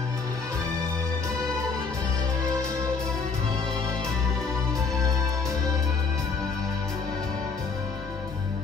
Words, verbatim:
(no speech)